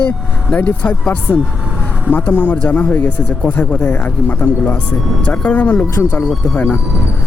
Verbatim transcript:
Ninety five percent মাতাম আমার জানা হয়ে গেছে যে কোথায় কোথায় আর কি মাতামগুলো আছে, যার কারণে আমার লোকেশন চালু করতে হয় না।